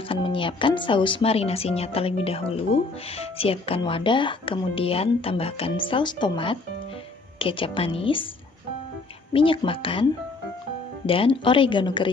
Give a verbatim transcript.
akan menyiapkan saus marinasinya terlebih dahulu. Siapkan wadah, kemudian tambahkan saus tomat, kecap manis, minyak makan, dan oregano kering.